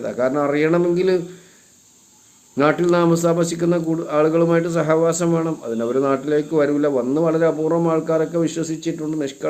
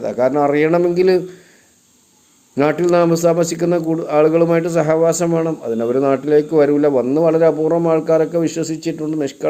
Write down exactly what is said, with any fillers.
കാരണം അറിയണമെങ്കിൽ നാട്ടിൽ താമസിക്കുന്ന ആളുകളുമായിട്ട് സഹവാസം വേണം. അതിനവർ നാട്ടിലേക്ക് വരില്ല. വന്ന് വളരെ അപൂർവം ആൾക്കാരൊക്കെ വിശ്വസിച്ചിട്ടുണ്ട്. നിഷ്ക